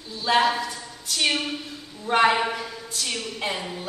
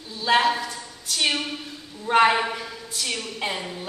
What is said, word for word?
left, two, right, two, and left.